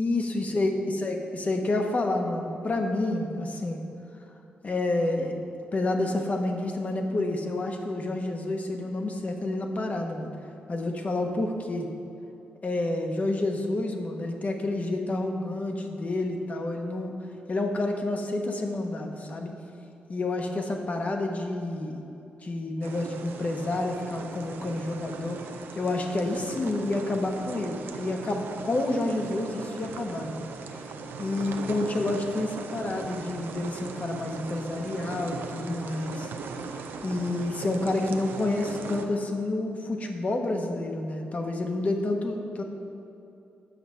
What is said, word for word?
Isso, isso aí, isso aí, isso aí que eu ia falar, mano. Pra mim, assim, é, apesar de eu ser flamenguista, mas não é por isso. Eu acho que o Jorge Jesus seria o nome certo ali na parada, mano. Mas eu vou te falar o porquê. É, Jorge Jesus, mano, ele tem aquele jeito arrogante dele e tal. Ele, não, ele é um cara que não aceita ser mandado, sabe? E eu acho que essa parada de, de negócio de empresário, ficar convocando jogador, eu acho que aí sim ia acabar com ele. Ia acabar com o Jorge Jesus, isso ia acabar. Né? E com o Ancelotti tem essa parada de ele ser um cara mais empresarial e ser um cara que não conhece tanto assim o futebol brasileiro, né? Talvez ele não dê tanto, tanto